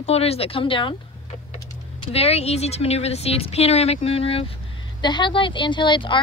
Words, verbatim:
holders that come down. Very easy to maneuver the seats. Panoramic moonroof. The headlights and taillights are